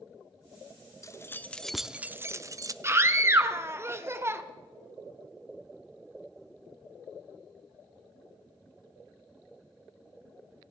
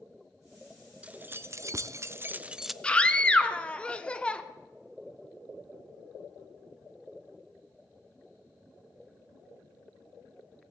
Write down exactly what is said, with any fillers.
(no speech)